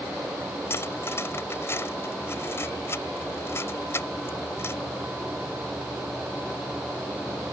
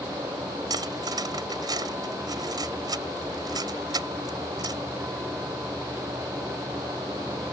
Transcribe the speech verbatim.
(no speech)